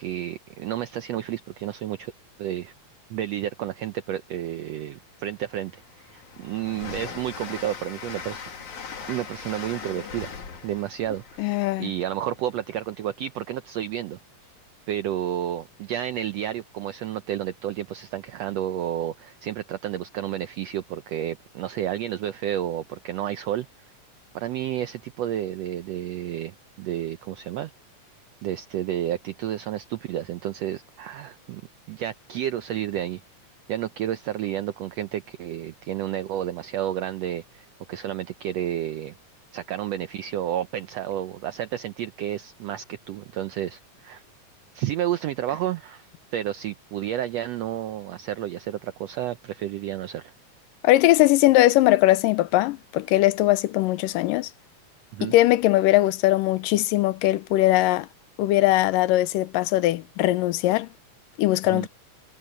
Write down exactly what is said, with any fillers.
que no me está haciendo muy feliz porque yo no soy mucho de, de lidiar con la gente eh, frente a frente. Mm, es muy complicado para mí, soy una, perso una persona muy introvertida, demasiado. Uh... Y a lo mejor puedo platicar contigo aquí porque no te estoy viendo. Pero ya en el diario, como es en un hotel donde todo el tiempo se están quejando o siempre tratan de buscar un beneficio porque, no sé, alguien los ve feo o porque no hay sol, para mí ese tipo de, de, de, de ¿cómo se llama? De, este, de actitudes son estúpidas. Entonces, ya quiero salir de ahí. Ya no quiero estar lidiando con gente que tiene un ego demasiado grande o que solamente quiere sacar un beneficio o pensar o hacerte sentir que es más que tú. Entonces... sí me gusta mi trabajo, pero si pudiera ya no hacerlo y hacer otra cosa, preferiría no hacerlo. Ahorita que estás diciendo eso, me recordaste a mi papá, porque él estuvo así por muchos años. Uh-huh. Y créeme que me hubiera gustado muchísimo que él pudiera, hubiera dado ese paso de renunciar y buscar uh-huh. un trabajo.